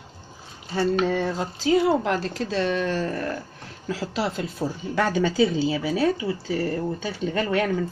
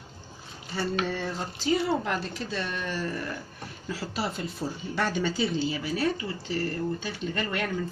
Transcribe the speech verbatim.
هنغطيها وبعد كده نحطها في الفرن بعد ما تغلي يا بنات، وتغلي غلوة يعني من